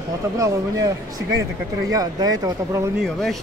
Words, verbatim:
отобрала у меня сигареты, которые я до этого отобрал у нее.